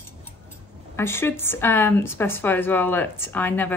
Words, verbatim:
I should um, specify as well that I never